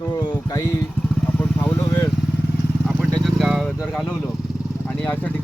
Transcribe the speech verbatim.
तो काही आपण फावलं वेळ आपण त्याच्यात गा जर घालवलं आणि अशा ठिकाणी